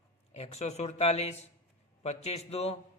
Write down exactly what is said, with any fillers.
એકસો સુડતાલીસ, પચીસ દો